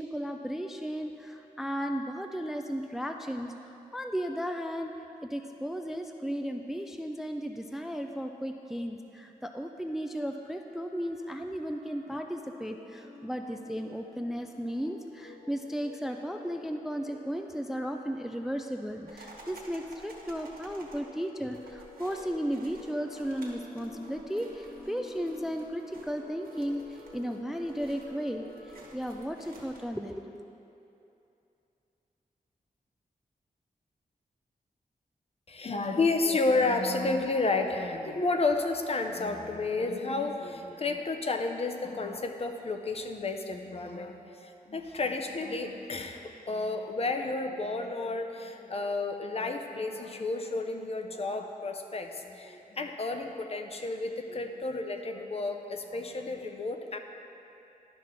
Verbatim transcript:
collaboration, and borderless interactions. On the other hand, it exposes great impatience and the desire for quick gains. The open nature of crypto means anyone can participate, but the same openness means mistakes are public and consequences are often irreversible. This makes crypto a powerful teacher, forcing individuals to learn responsibility, patience, and critical thinking in a very direct way. Yeah, what's your thought on that? Yes, you are absolutely right. What also stands out to me is how crypto challenges the concept of location based employment. Like traditionally, uh, where you are born or uh, life plays a huge role in your job prospects and earning potential with the crypto related work, especially remote